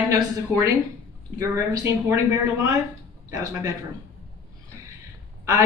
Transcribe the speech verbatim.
Diagnosis of hoarding. If you've ever seen Hoarding Buried Alive, that was my bedroom. I